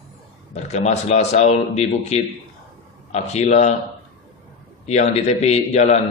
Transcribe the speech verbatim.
Berkemahlah Saul di bukit Akhila yang di tepi jalan